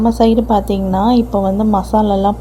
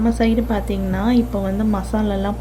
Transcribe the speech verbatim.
நம்ம சைடு பார்த்திங்கன்னா இப்போ வந்து மசாலாலாம்